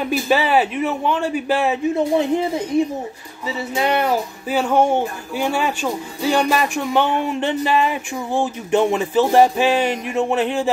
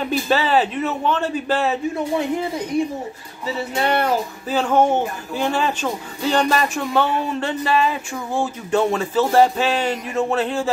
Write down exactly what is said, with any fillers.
Be bad. You don't want to be bad. You don't want to hear the evil that is now, the unwhole, the unnatural, the unnatural moan, the natural. You don't want to feel that pain. You don't want to hear that.